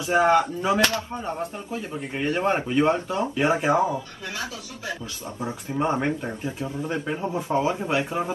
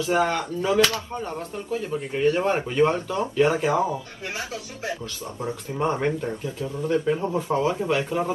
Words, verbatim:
O sea, no me he bajado la basta del cuello porque quería llevar el cuello alto. ¿Y ahora qué hago? Me mato súper. Pues aproximadamente. Tía, qué horror de pelo, por favor, que parezca la